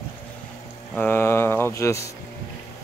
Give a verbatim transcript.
Uh, I'll just